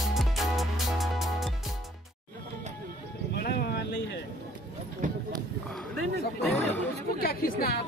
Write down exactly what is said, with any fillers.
बड़ा वाला ही है। नहीं नहीं उसको क्या खींचना है?